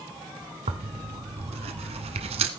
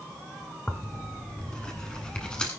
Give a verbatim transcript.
(no speech)